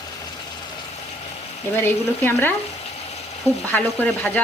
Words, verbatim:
এবার এগুলোকে আমরা খুব ভালো করে ভাজা